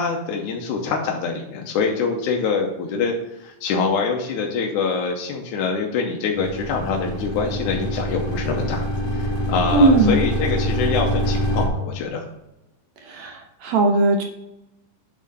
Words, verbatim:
它的因素掺杂在里面，所以就这个，我觉得喜欢玩游戏的这个兴趣呢，又对你这个职场上的人际关系的影响又不是那么大，啊、呃，所以这个其实要分情况，我觉得。好的，